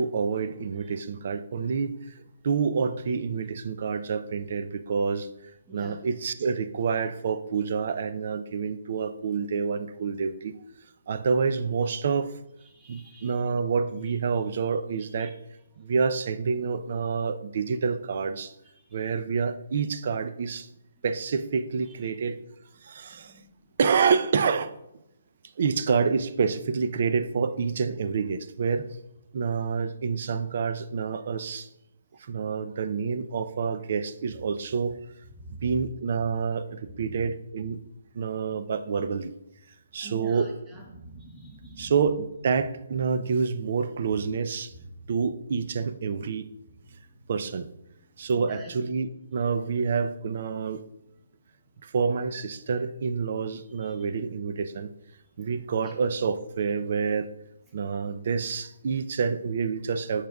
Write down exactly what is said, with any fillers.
avoid invitation card. Only two or three invitation cards are printed because now Yeah. it's required for puja and uh, giving to a cool dev and cool devti. Otherwise, most of uh, what we have observed is that we are sending uh, digital cards where we are each card is specifically created. Each card is specifically created for each and every guest where uh, in some cards uh, us, uh, the name of a guest is also being uh, repeated in uh, bu- verbally, Yeah, so yeah. so that uh, gives more closeness to each and every person. So Yeah. actually uh, we have uh, for my sister-in-law's uh, wedding invitation, we got a software where uh, this each and we, we just have